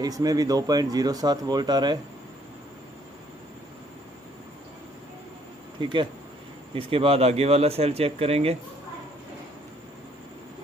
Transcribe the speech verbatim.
इसमें भी दो पॉइंट ज़ीरो सात वोल्ट आ रहा है। ठीक है, इसके बाद आगे वाला सेल चेक करेंगे।